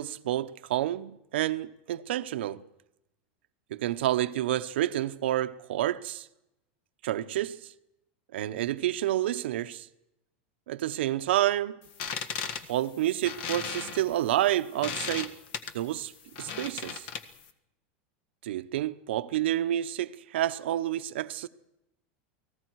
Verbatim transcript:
feels both calm and intentional. You can tell it was written for courts, churches, and educational listeners. At the same time, folk music was still alive outside those spaces. Do you think popular music has always ex-